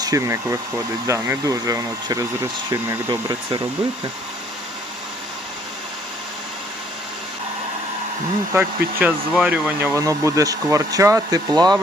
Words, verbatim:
розчинник виходить. Да, не дуже воно через розчинник добре це робити. Ну, так під час зварювання воно буде шкварчати, плавати.